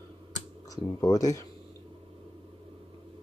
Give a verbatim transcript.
clean body.